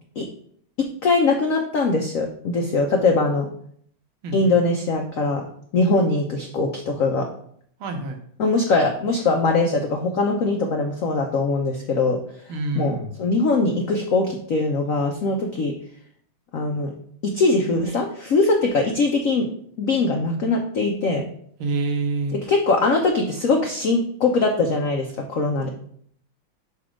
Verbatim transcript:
い、一回なくなったんですよ、ですよ。例えばあの、うんうん。インドネシアから日本に行く飛行機とかが。はいはい。まあもしくは、もしくはマレーシアとか他の国とかでもそうだと思うんですけど、うもう、ん。その日本に行く飛行機っていうのが、その時、あの、一時封鎖封鎖っていうか、一時的に便がなくなっていて、で、ええ結構あの時ってすごく深刻だったじゃないですか、コロナで。